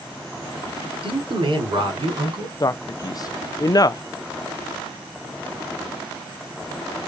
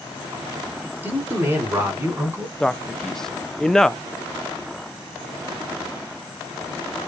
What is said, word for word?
Didn't the man rob you, uncle? Socrates. Enough.